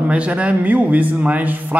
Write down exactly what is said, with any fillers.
mas ela é mil vezes mais fraca